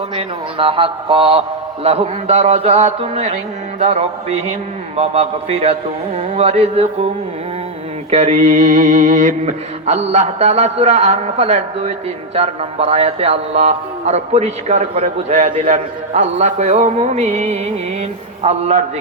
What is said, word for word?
يؤمنون حقا لهم درجات عند ربهم ومغفرة ورزق كريم আল্লাহ তাআলা সূরা আনফালের দুই তিন চার নম্বর আয়াতে আল্লাহ আর পরিষ্কার করে বুঝাইয়া দিলেন আল্লাহ কয় ও মুমিন আল্লাহর